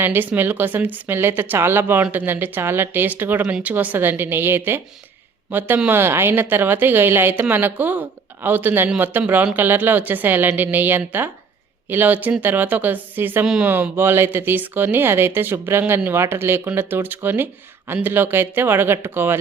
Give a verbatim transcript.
అండి స్మెల్ కోసం. స్మెల్ అయితే చాలా బాగుంటుందండి, చాలా టేస్ట్ కూడా మంచిగా వస్తుందండి నెయ్యి అయితే. మొత్తం అయిన తర్వాత ఇక ఇలా అయితే మనకు అవుతుందండి, మొత్తం బ్రౌన్ కలర్లో వచ్చేసేయాలండి నెయ్యి అంతా. ఇలా వచ్చిన తర్వాత ఒక సీసం బౌల్ అయితే తీసుకొని అదైతే శుభ్రంగా వాటర్ లేకుండా తుడుచుకొని అందులోకి అయితే వడగట్టుకోవాలి.